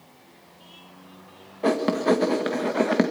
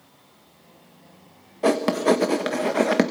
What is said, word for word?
(no speech)